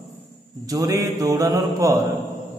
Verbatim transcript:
জোরে দৌড়ানোর পর